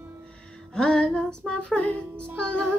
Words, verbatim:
I lost my friends, I lost